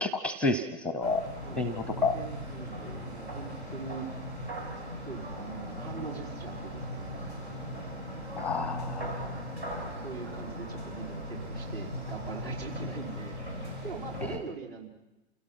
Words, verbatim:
結構きついですね、それは。スペイン語とか。ああ。こういう感じでちょっとみんな手をして頑張らないといけないんで。でもまあ、フレンドリーなんだ。